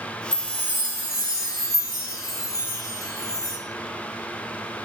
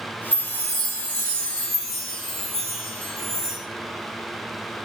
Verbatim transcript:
(no speech)